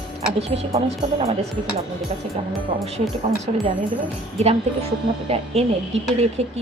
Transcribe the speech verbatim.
আর বেশি বেশি কমেন্টস করবেন। আমার রেসিপিগুলো আপনাদের কাছে কেমন লাগে অবশ্যই একটু কমেন্টস করে জানিয়ে দেবেন। গ্রাম থেকে শুকনো পিঠা এনে ডিপে রেখে কি